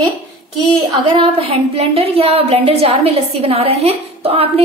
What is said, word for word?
कि अगर आप हैंड ब्लेंडर या ब्लेंडर जार में लस्सी बना रहे हैं तो आपने